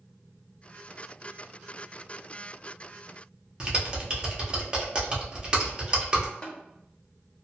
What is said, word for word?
(no speech)